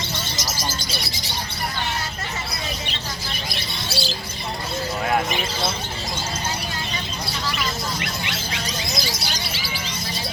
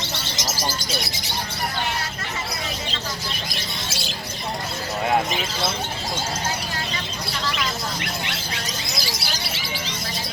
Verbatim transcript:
Oh, yan.